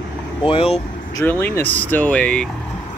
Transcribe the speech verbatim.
Oil drilling is still a